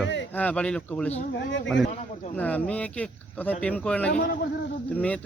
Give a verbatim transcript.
হ্যাঁ বাড়ির লোককে বলেছি। মানে মেয়েকে কোথায় প্রেম করে নাকি মেয়ে